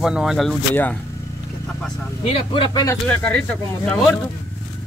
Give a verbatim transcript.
Bueno, a la luz de allá. ¿Qué está pasando? Mira, pura pena subir el carrito como está gordo.